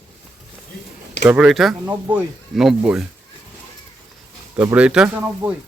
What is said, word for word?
তারপরে এটা নব্বই নব্বই, তারপরে এটা নব্বই